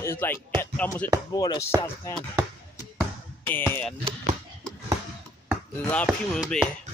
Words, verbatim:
is like at, almost at the border of South Carolina. And a lot of people will be